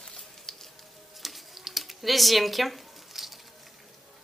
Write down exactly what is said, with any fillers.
резинки.